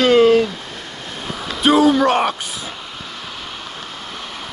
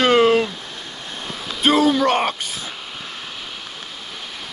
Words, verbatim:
Doom. Doom rocks.